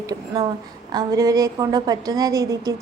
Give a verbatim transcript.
അവരവരെ കൊണ്ട് പറ്റുന്ന രീതിക്ക്